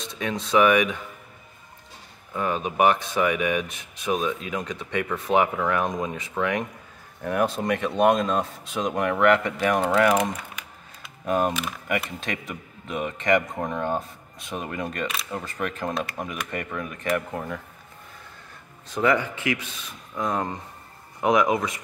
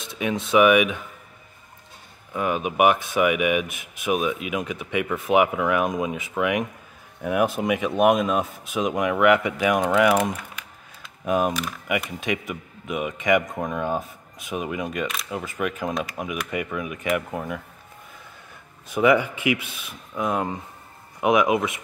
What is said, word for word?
inside uh, the box side edge so that you don't get the paper flapping around when you're spraying. And I also make it long enough so that when I wrap it down around, um, I can tape the, the cab corner off so that we don't get overspray coming up under the paper into the cab corner. So that keeps um, all that overspray